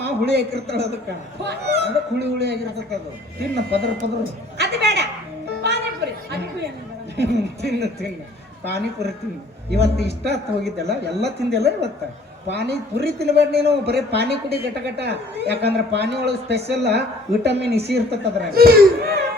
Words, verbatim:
ಹುಳಿ ಹಾಕಿರ್ತಾಳ ಅದಕ್ಕ ಅದಕ್ಕೆ ಹುಳಿ ಹುಳಿ ಆಗಿರ್ತದ ಅದು ತಿನ್ನ ಪದ್ರ ಪದ್ರ ಅದು ಬೇಡ ಪಾನಿಪುರಿ ತಿನ್ನು ತಿನ್ನು ಪಾನಿಪುರಿ ತಿನ್ನು ಇವತ್ತು ಇಷ್ಟ ಹೋಗಿದ್ದೆಲ್ಲ ಎಲ್ಲ ತಿಂದೆಲ್ಲ ಇವತ್ತ ಪಾನಿಪುರಿ ತಿನ್ಬೇಡ ನೀನು ಬರೀ ಪಾನಿ ಕುಡಿ ಗಟ ಗಟ ಯಾಕಂದ್ರೆ ಪಾನಿ ಒಳಗೆ ಸ್ಪೆಷಲ್ ವಿಟಮಿನ್ ಸಿ ಇರ್ತದ ಅದ್ರಾಗ